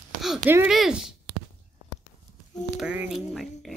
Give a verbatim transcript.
There it is. Burning marker.